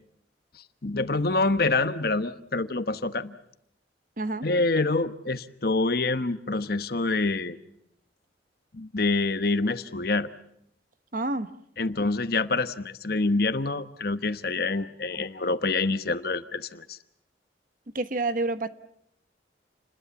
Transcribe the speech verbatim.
De pronto no en verano, en verano creo que lo paso acá, Ajá. pero estoy en proceso de, de, de irme a estudiar. Ah, Entonces ya para el semestre de invierno creo que estaría en, en- en Europa ya iniciando el, el semestre. ¿qué ciudad de Europa?